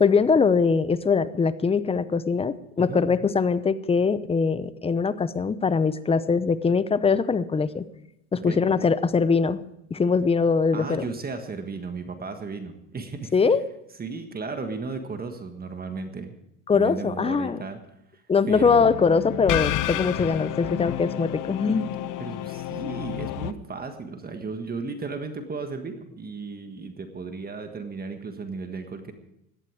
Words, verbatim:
Volviendo a lo de eso de la, la química en la cocina, me acordé justamente que eh, en una ocasión para mis clases de química, pero eso fue en el colegio, nos Ok. pusieron a hacer, a hacer vino. Hicimos vino desde Ah, yo cero. sé hacer vino, mi papá hace vino. ¿Sí? Sí, claro, vino decoroso normalmente. Vienen de Corozo. madera y Ah, tal. no, no he probado el Pero, corozo, pero tengo muchas ganas. Estoy escuchando que es muy rico. pero sí, es muy fácil. O sea, yo, yo literalmente puedo hacer vino y, y te podría determinar incluso el nivel de alcohol que tiene.